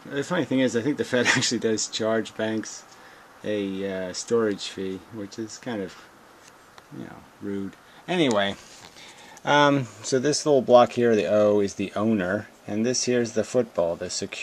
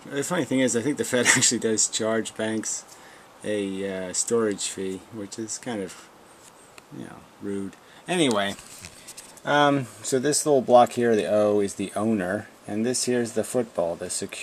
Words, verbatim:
The funny thing is, I think the Fed actually does charge banks a uh, storage fee, which is kind of, you know, rude. Anyway, um, so this little block here, the O, is the owner, and this here is the football, the security.